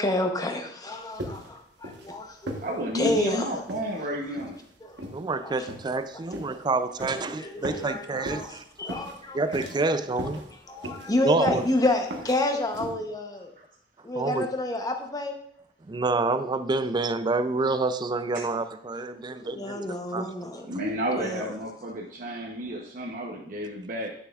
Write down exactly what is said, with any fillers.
Okay, okay. Damn. No more catching taxi. No more calling taxi. They take cash. You got their cash on me. You ain't got, you got cash or only, uh, you ain't got nothing on your Apple Pay? Nah, I've been banned, baby. Real hustlers ain't got no Apple Pay. They been, they yeah, I know, I know. Man, I would have a motherfucker chain me or something. I would have gave it back.